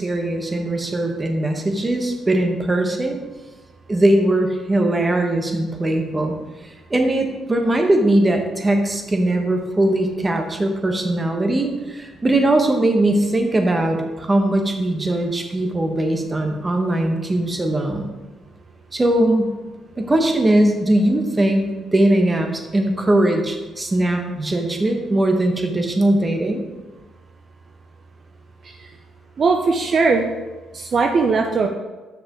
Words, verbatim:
serious and reserved in messages, but in person, they were hilarious and playful. And it reminded me that text can never fully capture personality, but it also made me think about how much we judge people based on online cues alone. So, the question is, do you think dating apps encourage snap judgment more than traditional dating? Well, for sure, swiping left or